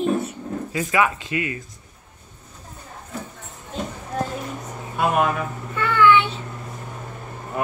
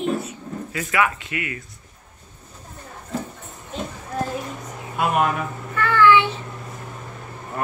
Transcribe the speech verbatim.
He's got keys. Hi, Lana. Hi.